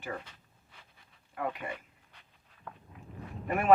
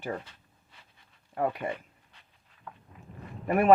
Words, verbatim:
Okay. Then we want